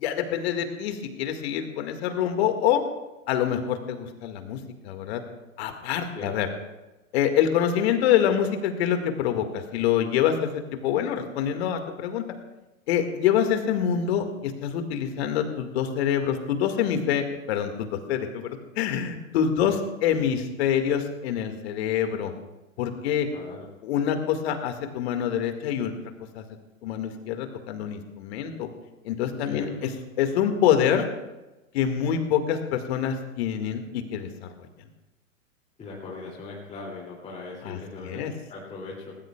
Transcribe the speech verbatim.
Ya depende de ti si quieres seguir con ese rumbo o a lo mejor te gusta la música, ¿verdad? Aparte, a ver, eh, el conocimiento de la música, ¿qué es lo que provoca? Si lo llevas a ese tipo bueno, respondiendo a tu pregunta, eh, llevas a ese mundo y estás utilizando tus dos cerebros, tus dos hemife perdón, tus dos cerebros, tus dos hemisferios en el cerebro, porque Claro. una cosa hace tu mano derecha y otra cosa hace tu mano izquierda tocando un instrumento. Entonces, también Cierto. es es un poder que muy pocas personas tienen y que desarrollan. Y la coordinación es clave, ¿no? Para eso, y Así es. sacar provecho.